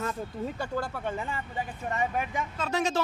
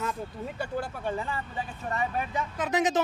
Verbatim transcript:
हाँ तो तू ही कटोरा पकड़ लेना, खुदा के चौराहे बैठ जा, कर देंगे।